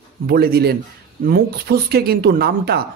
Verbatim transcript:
বলে দিলেন। মুখ ফুসকে কিন্তু নামটা